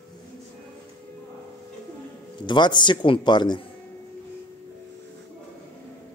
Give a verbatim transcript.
двадцать секунд, парни.